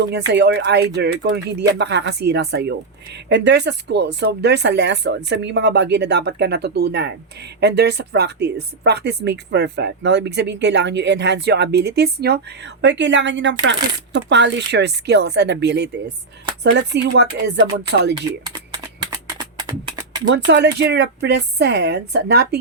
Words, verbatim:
yan sa'yo or either kung hindi yan makakasira sa'yo. And there's a school. So, there's a lesson. So, may mga bagay na dapat ka natutunan. And there's a practice. Practice makes perfect. No? Ibig sabihin, kailangan nyo enhance yung abilities nyo or kailangan nyo ng practice to polish your skills and abilities. So, let's see what is the Moontology. Moontology represents nothing